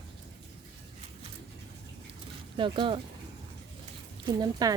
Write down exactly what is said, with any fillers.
แล้วก็กินน้ำตาล